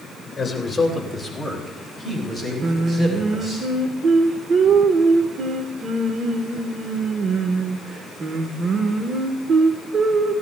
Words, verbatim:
As a result of this work, he was able to exhibit this.